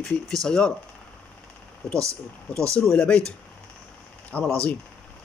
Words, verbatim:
في في سيارة وتوصله إلى بيته. عمل عظيم.